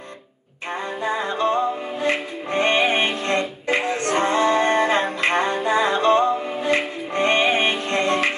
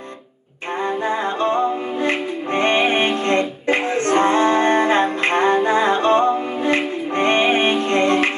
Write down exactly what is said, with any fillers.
하나 없는 내게 사랑 하나 없는 내게